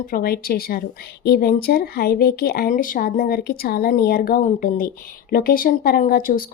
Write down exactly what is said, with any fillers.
Provide చేశారు. ఈ venture హైవేకి అండ్ షాద్నగర్కి చాలా నియర్గా ఉంటుంది. లొకేషన్ పరంగా చూసుకు